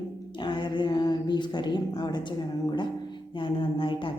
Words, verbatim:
beef കറിയും ആ ഉടച്ച കിഴങ്ങും കൂടെ ഞാൻ നന്നായിട്ട്